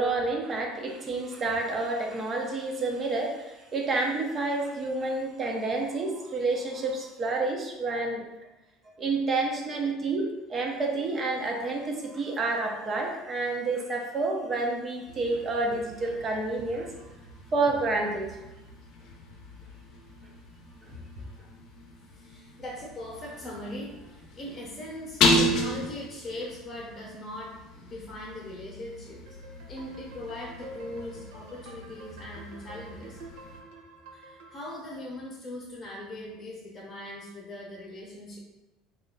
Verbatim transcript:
In fact, it seems that uh, technology is a mirror. It amplifies human tendencies. Relationships flourish when intentionality, empathy, and authenticity are applied, and they suffer when we take a digital convenience for granted. That's a perfect summary. In essence, technology it shapes but does not define the relationships. In, it provides the tools, opportunities, and challenges. How the humans choose to navigate this determines whether the relationship